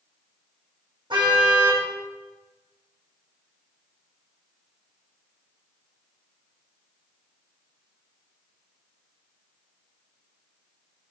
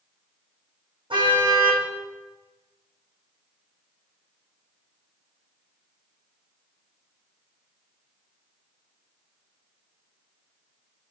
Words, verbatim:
(no speech)